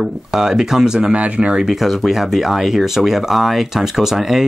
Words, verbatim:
uh, it becomes an imaginary because we have the I here. So we have I times cosine A